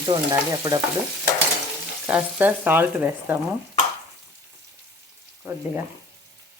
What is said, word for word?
ఉండాలి. అప్పుడప్పుడు కాస్త సాల్ట్ వేస్తాము కొద్దిగా.